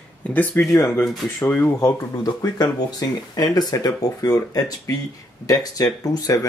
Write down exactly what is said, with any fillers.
In this video I'm going to show you how to do the quick unboxing and setup of your H P DeskJet two seven